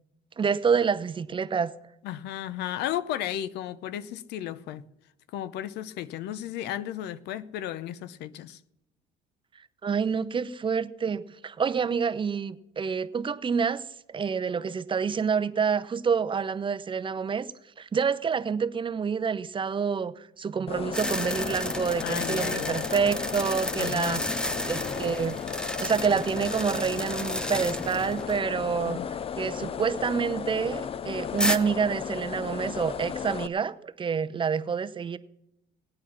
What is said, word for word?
de esto de las bicicletas. Ajá, ajá, algo por ahí, como por ese estilo fue, como por esas fechas. No sé si antes o después, pero en esas fechas. Ay, no, qué fuerte. Oye, amiga, ¿y eh, tú qué opinas eh, de lo que se está diciendo ahorita, justo hablando de Selena Gómez? Ya ves que la gente tiene muy idealizado su compromiso con Benny Blanco, de que es el hombre Ay, perfecto, que la, este, o sea, que la tiene como reina en un pedestal, pero que supuestamente eh, una amiga de Selena Gómez o ex amiga, porque la dejó de seguir